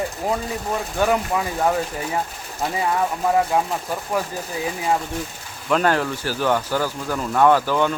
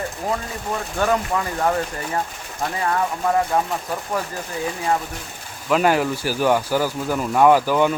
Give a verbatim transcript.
Only for ગરમ પાણી જ આવે છે અહીંયા. અને આ અમારા ગામમાં સરપંચ જે છે એની આ બધું બનાવેલું છે. જો આ સરસ મજાનું નાવા ધોવાનું